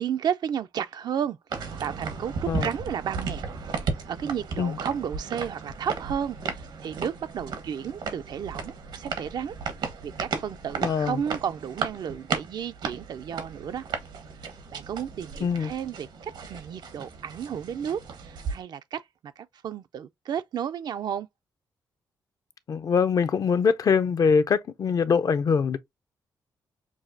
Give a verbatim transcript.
liên kết với nhau chặt hơn, tạo thành cấu trúc Ờ. rắn là ban mèo. Ở cái nhiệt độ Ừm. không độ C hoặc là thấp hơn thì nước bắt đầu chuyển từ thể lỏng sang thể rắn, vì các phân tử Ờ. không còn đủ năng lượng để di chuyển tự do nữa đó. Bạn có muốn tìm hiểu Ừm. thêm về cách mà nhiệt độ ảnh hưởng đến nước, hay là cách mà các phân tử kết nối với nhau không? Ừm, vâng, mình cũng muốn biết thêm về cách nhiệt độ ảnh hưởng đ